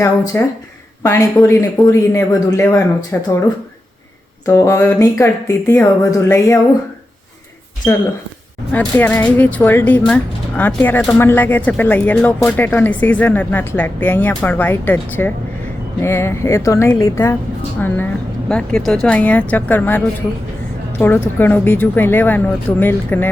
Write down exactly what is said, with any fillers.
આવું છે પાણીપુરી ને પૂરી ને બધું લેવાનું છે થોડું, તો હવે નીકળતી હતી, હવે બધું લઈ આવું. ચલો અત્યારે આવી ચોલડીમાં. અત્યારે તો મને લાગે છે પેલા યલો પોટેટોની સિઝન જ નથી લાગતી, અહીંયા પણ વ્હાઈટ જ છે ને એ તો નહીં લીધા. અને બાકી તો જો અહીંયા ચક્કર મારું છું, થોડું ઘણું બીજું કંઈ લેવાનું હતું, મિલ્ક ને